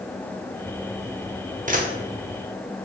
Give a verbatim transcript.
(no speech)